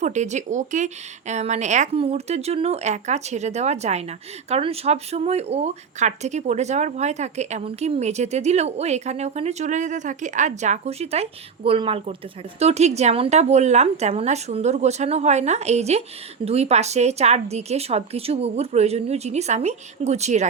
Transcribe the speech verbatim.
ফোটে যে ওকে মানে এক মুহূর্তের জন্য একা ছেড়ে দেওয়া যায় না, কারণ সব সময় ও খাট থেকে পড়ে যাওয়ার ভয় থাকে, এমনকি মেঝেতে দিলেও ও এখানে ওখানে চলে যেতে থাকে আর যা খুশি তাই গোলমাল করতে থাকে। তো ঠিক যেমনটা বললাম তেমন আর সুন্দর গোছানো হয় না। এই যে দুই পাশে চারদিকে সব কিছু বুবুর প্রয়োজনীয় জিনিস আমি গুছিয়ে রাখি।